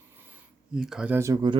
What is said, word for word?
이 가자저그를